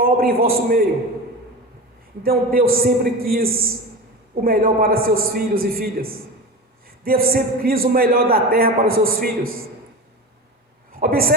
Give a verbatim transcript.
obra em vosso meio. Então Deus sempre quis o melhor para seus filhos e filhas. Deus sempre quis o melhor da terra para seus filhos. Observe